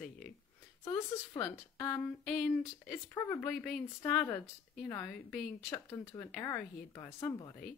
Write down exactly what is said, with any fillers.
see you. So this is flint, um, and it's probably been started, you know, being chipped into an arrowhead by somebody.